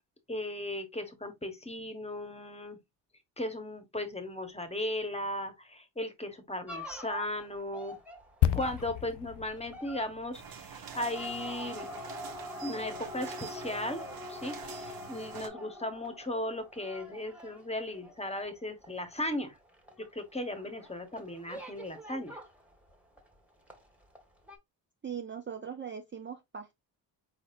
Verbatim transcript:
eh, queso campesino, queso, pues el mozzarella, el queso parmesano. Cuando pues normalmente, digamos, hay una época especial, ¿sí? Y nos gusta mucho lo que es, es realizar a veces lasaña. Yo creo que allá en Venezuela también hacen lasaña. Sí, nosotros le decimos